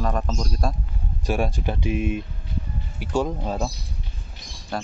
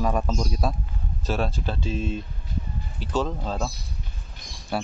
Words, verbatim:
Menara tempur kita, jaran sudah dipikul, enggak tahu.